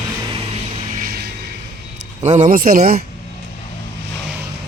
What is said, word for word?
అన్నా నమస్తేనా.